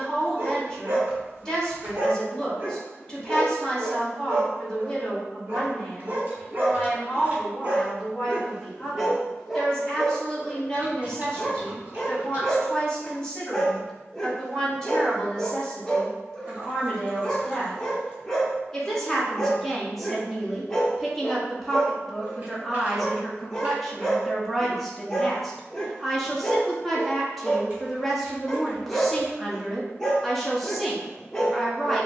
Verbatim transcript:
whole venture, desperate as it looks, to pass myself off for the widow of one man, while I am all the while the wife of the other, there is absolutely no necessity that wants twice considering but the one terrible necessity of Armadale's death." "If this happens again," said Neelie, picking up the pocketbook with her eyes and her complexion at their brightest and best, "I shall sit with my back to you for the rest of the morning. Sink under it. I shall sink if I write